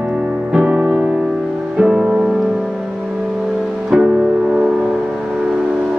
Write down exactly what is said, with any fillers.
(no speech)